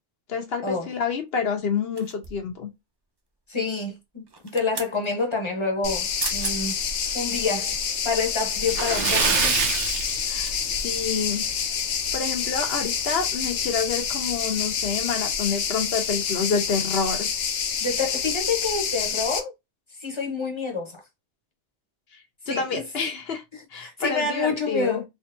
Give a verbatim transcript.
Entonces tal vez sí Oh, la vi, pero hace mucho tiempo. sí, te las recomiendo también luego mm, un día para estar bien para un ratito. Sí, por ejemplo, ahorita me quiero hacer como, no sé, maratón de pronto de películas de terror. De ter- Fíjate que de terror sí soy muy miedosa. Tú Sí, también. es- sí Pero me es dan mucho divertido. miedo.